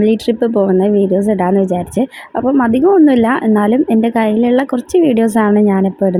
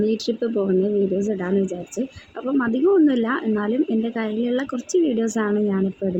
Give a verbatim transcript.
Family trip പോകുന്ന videos ഇടാമെന്ന് വിചാരിച്ച്. അപ്പം അധികമൊന്നുമില്ല, എന്നാലും എൻ്റെ കയ്യിലുള്ള കുറച്ച് വീഡിയോസാണ് ഞാനിപ്പോൾ ഇടുന്നത്.